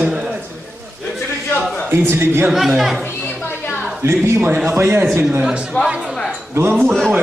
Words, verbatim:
Интеллигентная, любимая, обаятельная, гламурная.